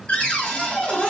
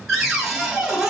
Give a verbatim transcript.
(no speech)